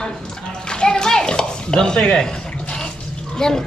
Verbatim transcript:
जमतंय काय? जम